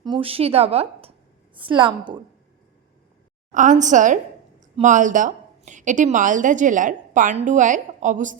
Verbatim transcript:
Murshidabad, Islampur. Answer Malda. এটি মালদা জেলার পান্ডুয়ায় অবস্থিত।